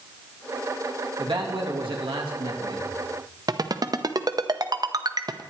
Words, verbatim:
The bad weather was at last met with.